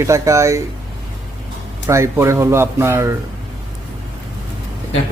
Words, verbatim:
টাকায় প্রায় পরে হলো আপনার